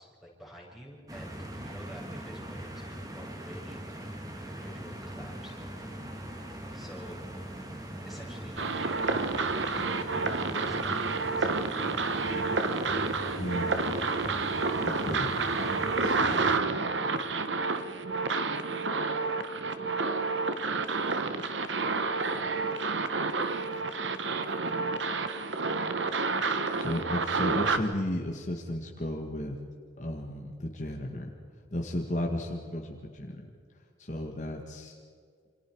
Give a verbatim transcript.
like behind you, and you know that like there's moments when really it will collapse. So essentially so let's say the assistants go with um, the janitor. They'll say lab assistant goes with the janitor. So that's